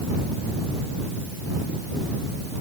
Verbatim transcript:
(no speech)